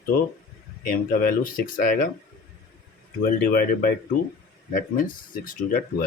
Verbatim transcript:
तो m का value six आएगा, twelve divided by two, that means six to जा ट्वेल्व।